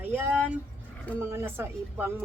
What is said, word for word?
Ayan, yung mga nasa ibang